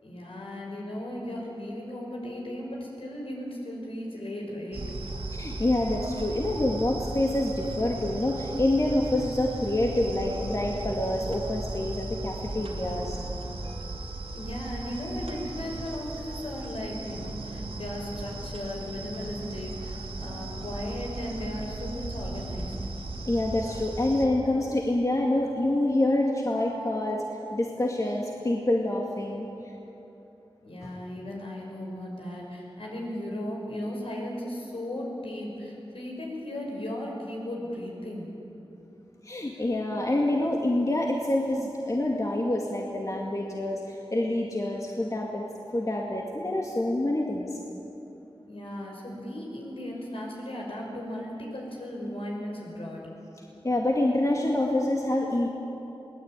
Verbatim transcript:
Yeah, and you know, you're leaving home at eight a m, but still, you will still reach late, right? Yeah, that's true. You know, the workspaces differ too. You know, Indian offices are creative, like bright colors, open space, and the cafeterias. Yeah, and you know, and international offices are like, you know, they are structured, minimalistic, uh, quiet, and they are so much organized. Yeah, that's true. And when it comes to India, you know, you hear chai calls, discussions, people laughing. Yeah, even I know about that. And in Europe, you know, silence is so deep, so you can hear your keyboard breathing. Yeah, and you know, India itself is you know diverse, like the languages, religions, food habits, food habits, and there are so many things. Yeah, so we Indians naturally adapt to multicultural environments abroad. Yeah, but international offices have